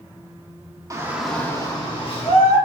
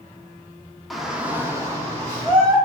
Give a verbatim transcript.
(no speech)